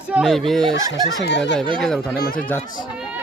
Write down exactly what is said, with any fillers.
नैबे सासे सेंग्राया जाहैबाय गेजेराव थानाय मोनसे जाज